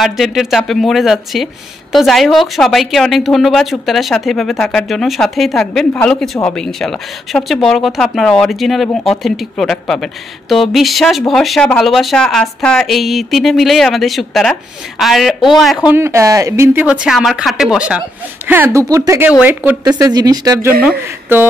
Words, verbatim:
আর্জেন্টের চাপে মরে যাচ্ছি। তো যাই হোক, সবাইকে অনেক ধন্যবাদ শুক্তারার সাথে এভাবে থাকার জন্য। সাথেই থাকবেন, ভালো কিছু হবে ইনশাল্লাহ। সবচেয়ে বড় কথা, আপনারা অরিজিনাল এবং অথেন্টিক প্রোডাক্ট পাবেন। তো বিশ্বাস, ভরসা, ভালোবাসা, আস্থা, এই তিনে মিলেই আমাদের শুক্তারা। আর ও এখন বিনতি হচ্ছে আমার খাটে বসা, হ্যাঁ দুপুর থেকে ওয়েট করতেছে জিনিসটার জন্য। তো